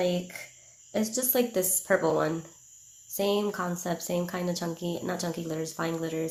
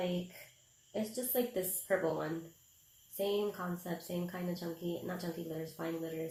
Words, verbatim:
like, it's just like this purple one. Same concept, same kind of chunky, not chunky glitters, fine glitters.